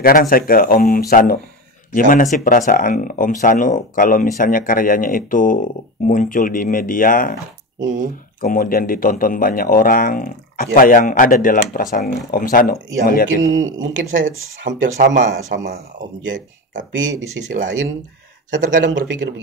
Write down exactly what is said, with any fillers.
Sekarang saya ke Om Sano. Gimana sih perasaan Om Sano kalau misalnya karyanya itu muncul di media, hmm. kemudian ditonton banyak orang? Apa ya. Yang ada dalam perasaan Om Sano? Ya, melihat mungkin itu? Mungkin saya hampir sama sama Om Jack, tapi di sisi lain saya terkadang berpikir begini.